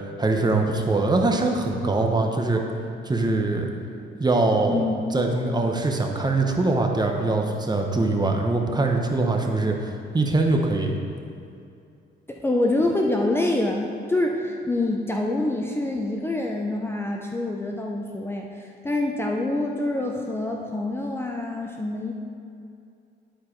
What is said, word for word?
还是非常不错的。那它山很高吗？就是就是要在中间哦，是想看日出的话，第二要再住一晚。如果不看日出的话，是不是一天就可以？呃，我觉得会比较累了。就是你，假如你是一个人的话，其实我觉得倒无所谓。但是假如就是和朋友啊什么的，